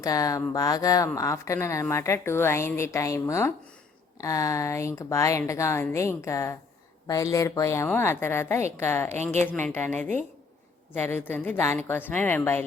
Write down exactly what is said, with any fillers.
ఇంకా బాగా ఆఫ్టర్నూన్ అనమాట, టూ అయింది టైము. ఇంకా బాగా ఎండగా ఉంది, ఇంకా బయలుదేరిపోయాము. ఆ తర్వాత ఇక ఎంగేజ్మెంట్ అనేది జరుగుతుంది, దానికోసమే మేము బయలు